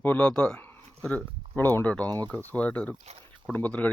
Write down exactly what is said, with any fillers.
കുഴപ്പമില്ലാത്ത ഒരു വിളവുണ്ട് കേട്ടോ. നമുക്ക് സുഖമായിട്ട് ഒരു കുടുംബത്തിന് കഴിക്കും.